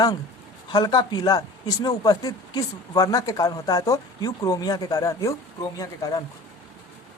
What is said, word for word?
रंग हल्का पीला इसमें उपस्थित किस वर्णक के कारण होता है? तो यूक्रोमिया के कारण, यूक्रोमिया के कारण।